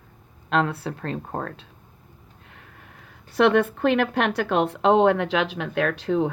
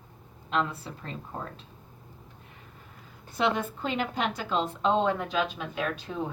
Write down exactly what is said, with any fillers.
on the Supreme Court. So this Queen of Pentacles, oh, and the Judgment there too.